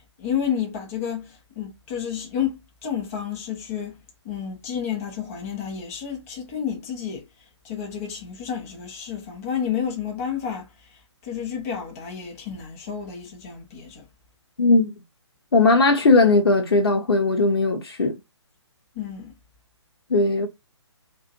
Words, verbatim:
因为你把这个嗯，就是用这种方式去嗯纪念他，去怀念他，也是其实对你自己这个这个情绪上也是个释放，不然你没有什么办法，就是去表达也挺难受的，一直这样憋着。嗯，我妈妈去了那个追悼会，我就没有去。嗯，对，